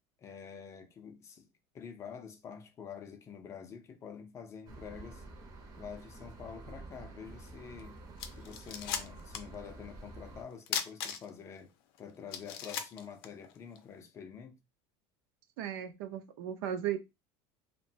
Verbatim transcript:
é, que, privadas, particulares aqui no Brasil, que podem fazer entregas lá de São Paulo para cá. Veja se, se você não, se não vale a pena contratá-las depois para fazer, para trazer a próxima matéria-prima para experimento. Certo, eu vou, vou fazer.